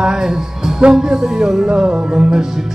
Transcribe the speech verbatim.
Don't give me your love unless you